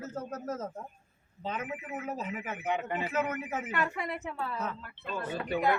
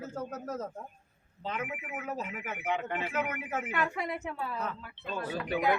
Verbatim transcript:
चौकात न जाता बारामती रोडला वाहनं काढायची, कुठल्या रोडनी काढायची? कारखान्याच्या मागच्या